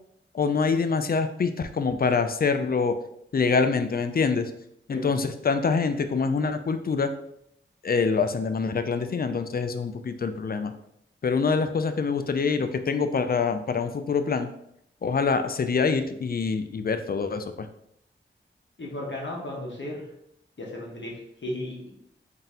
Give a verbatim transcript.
o no hay demasiadas pistas como para hacerlo legalmente, ¿me entiendes? Entonces, tanta gente como es una cultura, eh, lo hacen de manera clandestina, entonces eso es un poquito el problema. Pero una de las cosas que me gustaría ir o que tengo para, para un futuro plan, ojalá sería ir y, y ver todo eso, pues. ¿Y por qué no conducir y hacer un drift? Jiji.